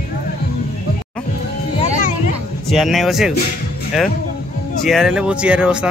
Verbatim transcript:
Chair নাই বসে chair এলে বউ চেয়ারে বসতাম।